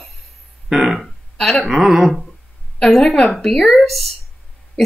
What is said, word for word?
Huh. I don't. I don't know. Are they talking about beers?